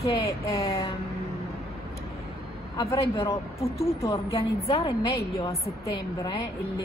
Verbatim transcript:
che ehm, avrebbero potuto organizzare meglio a settembre il